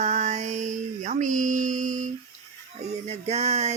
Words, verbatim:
Ay, yummy! Ayan na guys.